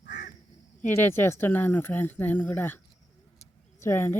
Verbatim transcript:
ఇదే చేస్తున్నాను ఫ్రెండ్స్ నేను కూడా చూడండి.